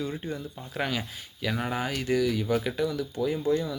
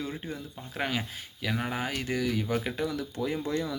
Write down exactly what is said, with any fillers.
உருட்டி வந்து பார்க்குறாங்க. என்னடா இது இவகிட்ட வந்து போயும் போயும்